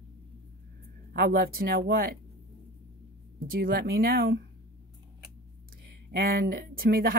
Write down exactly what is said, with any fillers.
I'd love to know what. Do let me know. And to me, the